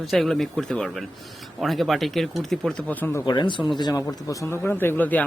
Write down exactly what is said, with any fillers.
এগুলো মেক করতে পারবেন। অনেকে বাটিকের কুর্তি পরতে পছন্দ করেন, সুন্নতি জামা পরতে পছন্দ করেন, তো এগুলো দিয়ে